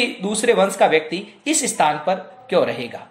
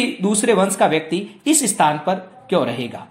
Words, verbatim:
दूसरे वंश का व्यक्ति इस स्थान पर क्यों रहेगा।